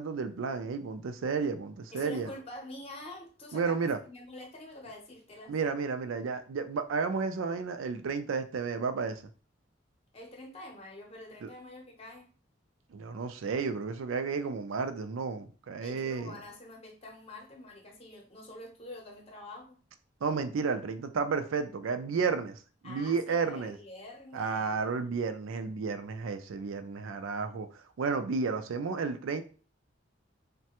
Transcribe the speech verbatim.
del plan, ey, ponte seria, ponte Eso no es seria. culpa mía. Tú Bueno, sacaste eso que mira, me molestan y me toca decírtelas. mira, mira, mira, ya, ya, va- hagamos esa vaina el treinta de este mes, va para esa. El treinta de mayo, pero el treinta de mayo que cae. Yo no sé, yo creo que eso cae ahí como martes, no, Ey, pero van cae... a hacer una fiesta un martes, marica. Si yo no solo estudio, yo también trabajo. No, mentira, el treinta está perfecto, cae viernes, Ah, sí, cae viernes. viernes. Claro, el viernes, el viernes, ese viernes, arajo. Bueno, pilla, lo hacemos el treinta.